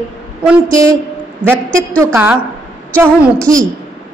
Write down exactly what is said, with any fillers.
उनके व्यक्तित्व का चहुमुखी